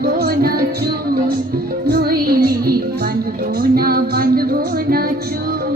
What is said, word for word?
না চুল নইলে বাঁধবো না বাঁধবো না চুল।